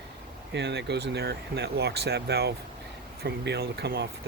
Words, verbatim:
and that goes in there, and that locks that valve from being able to come off